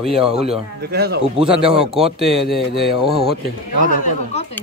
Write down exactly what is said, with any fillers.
Julio. ¿De qué es eso? Pupusas de jocote, de, de ojo jocote. Ah, de jocote.